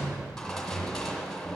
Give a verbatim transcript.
(no speech)